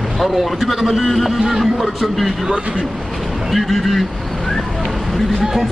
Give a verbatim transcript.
Allora, kita kena li li li li mubarak sandi di warki di di di di di di